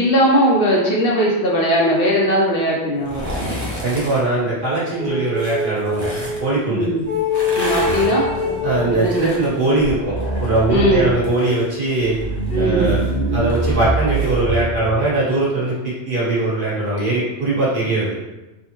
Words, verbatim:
இல்லாம உங்க சின்ன வயசுல விளையாடின வேற ஏதாவது விளையாட்டு ஞாபகம் இருக்கா? கண்டிப்பா. நான் இந்த கலச்சின்னு சொல்லி ஒரு விளையாட்டு விளையாடுவாங்க. கோழிக்குண்டு. ம். அப்டின்னா? அ இந்த சின்ன சின்ன கோழி இருக்கும். ஒரு ம். உருண்டையான கோழிய வச்சு அ ம். அத வச்சு வட்டம் கட்டி ஒரு விளையாட்டு விளையாடுவாங்க. இல்ல தூரத்துல இருந்து பித்தி அப்படின்னு ஒரு விளையாட்டு விளையாடுவாங்க. ஏறி குறி பார்த்து எறியறது.